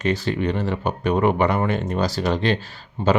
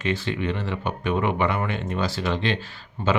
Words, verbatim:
K C Veerendra ಪಪ್ಪಿ ಅವರು ಬಡಾವಣೆ ನಿವಾಸಿಗಳಿಗೆ ಭರವಸೆ